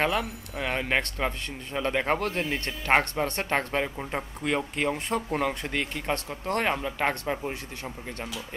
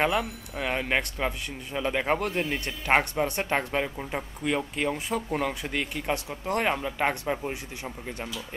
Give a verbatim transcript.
দেখালাম। নেক্সট ক্লাসে ইনশাআল্লাহ দেখাবো যে নিচে টাস্ক বার আছে, টাস্ক বারে কোনটা কী অংশ, কোন অংশ দিয়ে কী কাজ করতে হয়, আমরা টাস্ক বার পরিস্থিতি সম্পর্কে জানবো।